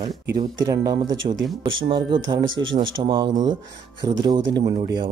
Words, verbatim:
ഇരുപത്തിരണ്ടാമത്തെ ചോദ്യം, പുരുഷന്മാർക്ക് ധാരണശേഷി നഷ്ടമാകുന്നത് ഹൃദ്രോഗത്തിൻ്റെ മുന്നോടിയാവാം.